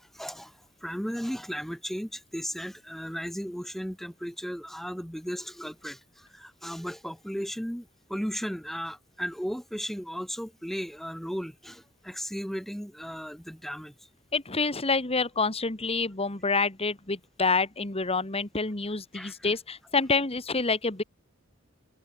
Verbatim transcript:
Primarily climate change, they said. Uh, rising ocean temperatures are the biggest culprit. Uh, but population pollution uh, and overfishing also play a role, accelerating uh, the damage. It feels like we are constantly bombarded with bad environmental news these days. Sometimes it feels like a big